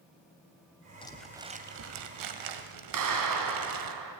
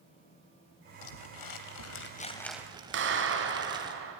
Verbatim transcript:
(no speech)